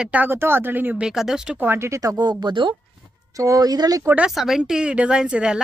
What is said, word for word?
Set ಆಗುತ್ತೋ ಅದರಲ್ಲಿ ನೀವು ಬೇಕಾದಷ್ಟು ಕ್ವಾಂಟಿಟಿ ತಗೋ ಹೋಗ್ಬೋದು. ಸೊ ಇದರಲ್ಲಿ ಕೂಡ ಸೆವೆಂಟಿ ಡಿಸೈನ್ಸ್ ಇದೆ ಅಲ್ಲ.